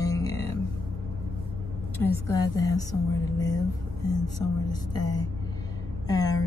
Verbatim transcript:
And I'm just glad to have somewhere to live and somewhere to stay. And I